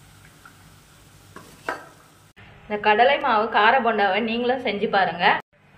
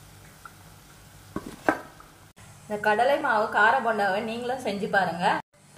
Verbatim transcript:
இந்த கடலை மாவு கார போண்டாவை நீங்களும் செஞ்சு பாருங்க.